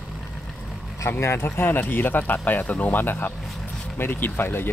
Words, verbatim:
ทำงานสักห้านาทีแล้วก็ตัดไปอัตโนมัตินะครับไม่ได้กินไฟเลยเยอะ